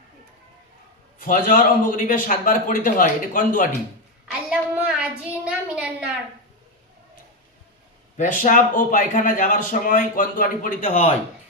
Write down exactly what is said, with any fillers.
ফজর ও মাগরিবে সাতবার পড়তে হয়, এটা কোন দোয়াটি? আল্লাহুম্মা আজিনা মিনান নার। পেশাব ও পায়খানা যাওয়ার সময় কোন দোয়াটি পড়তে হয়?